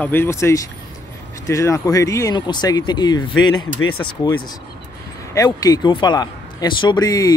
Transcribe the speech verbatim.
Talvez vocês estejam na correria e não conseguem ver, né, ver essas coisas. É o que que eu vou falar? É sobre